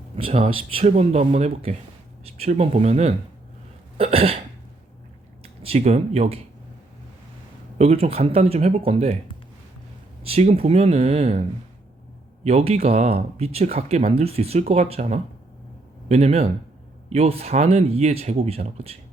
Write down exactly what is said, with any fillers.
자, 십칠 번도 한번 해볼게. 십칠 번 보면은 지금 여기 여기를 좀 간단히 좀 해볼 건데, 지금 보면은 여기가 밑을 같게 만들 수 있을 것 같지 않아? 왜냐면 요 사는 이의 제곱이잖아, 그치?